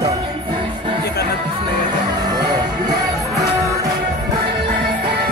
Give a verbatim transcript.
Hindi ka nag-play.